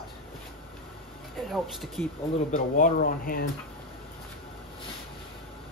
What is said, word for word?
It helps to keep a little bit of water on hand.